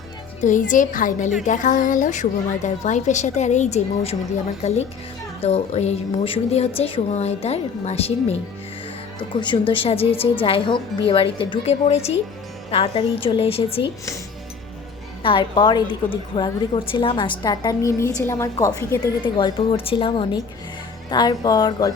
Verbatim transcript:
তো এই যে ফাইনালি দেখা হয়ে গেল শুভময়দার ওয়াইফের সাথে। আর এই যে মৌসুমীদি আমার কলিগ, তো এই মৌসুমীদি হচ্ছে শুভময়দার মাসির মেয়ে। তো খুব সুন্দর সাজিয়েছে। যাই হোক, বিয়েবাড়িতে ঢুকে পড়েছি, তাড়াতাড়ি চলে এসেছি। তারপর এদিক ওদিক ঘোরাঘুরি করছিলাম, আর স্টার্টার নিয়ে নিয়েছিলাম, আর কফি খেতে খেতে গল্প করছিলাম অনেক। তারপর গল্প